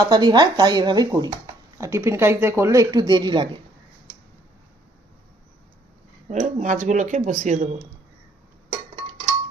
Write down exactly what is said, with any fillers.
তাড়াতাড়ি হয় তাই এভাবেই করি, আর টিফিন কারিতে করলে একটু দেরি লাগে। মাছগুলোকে বসিয়ে দেবো।